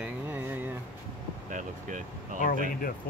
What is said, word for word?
Yeah, yeah, yeah. That looks good. I like or we that. can do it.